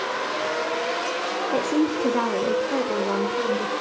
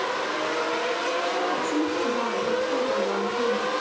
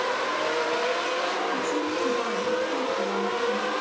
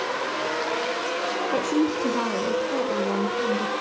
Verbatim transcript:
But seems to vary quite a long time.